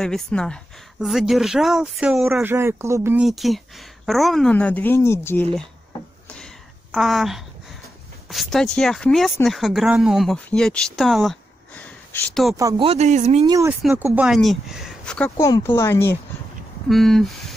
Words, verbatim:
Весна. Задержался урожай клубники ровно на две недели. А в статьях местных агрономов я читала, что погода изменилась на Кубани. В каком плане?